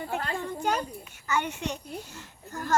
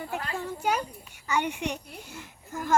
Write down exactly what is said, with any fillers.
কেমন চাই আর সে